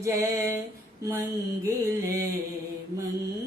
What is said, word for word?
जय मंगले मंग